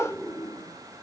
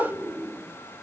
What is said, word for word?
(no speech)